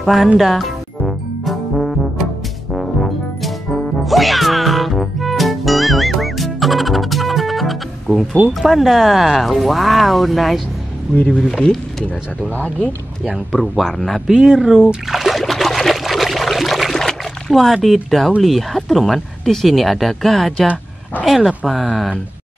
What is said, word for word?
panda, Kung Fu Panda. Wow, nice. Widih, widih, widih. Tinggal satu lagi yang berwarna biru. Wadidaw, lihat teman, di sini ada gajah, elephant,